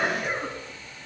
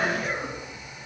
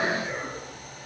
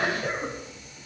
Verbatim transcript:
(no speech)